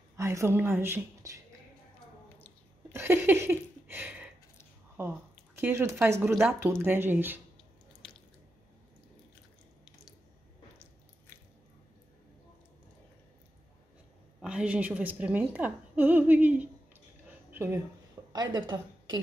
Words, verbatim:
Ai, vamos lá, gente. Ó, queijo faz grudar tudo, né, gente? Ai, gente, eu vou experimentar. Ai. Deixa eu ver. Ai, deve estar quente.